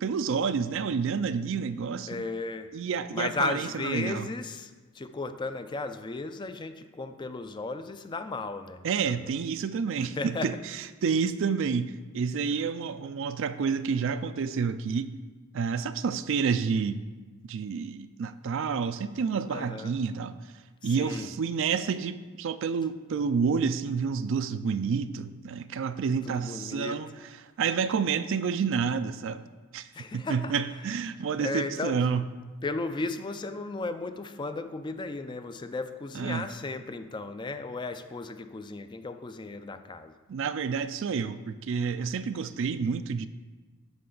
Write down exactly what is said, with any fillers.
pelos olhos, né? Olhando ali o negócio. É, e a, mas e a às vezes, te cortando aqui, às vezes a gente come pelos olhos e se dá mal, né? É, tem isso também. tem, tem isso também. Isso aí é uma, uma outra coisa que já aconteceu aqui. Uh, sabe essas feiras de, de Natal? Sempre tem umas barraquinhas e tal. E Sim. eu fui nessa de só pelo, pelo olho, assim, vi uns doces bonitos, né? Aquela apresentação. Aí vai comendo sem gosto de nada, sabe? Uma decepção. É, então, pelo visto, você não, não é muito fã da comida aí, né? Você deve cozinhar ah. sempre, então, né? Ou é a esposa que cozinha? Quem que é o cozinheiro da casa? Na verdade, sou eu, porque eu sempre gostei muito de